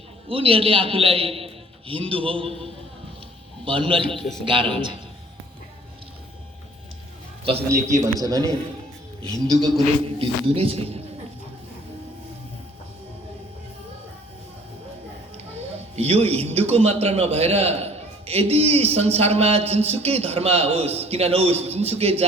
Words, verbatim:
उनीहरूले आफूलाई हिन्दू हो भन्नु अलिक गाह्रो हुन्छ। कसैले के भन्छ भने हिन्दूको कुनै बिन्दु नै छैन। यो हिन्दूको मात्र नभएर यदि संसारमा जुनसुकै धर्म होस् किन नहोस्, जुनसुकै